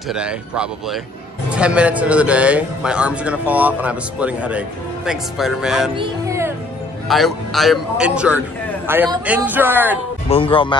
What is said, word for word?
today, probably. Ten minutes into the day, my arms are gonna fall off and I have a splitting headache. Thanks, Spider-Man. I beat him. I, I am injured. I am injured. Moon Girl Matt.